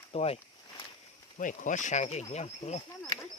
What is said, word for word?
toy mấy khó sang cái nhau đúng không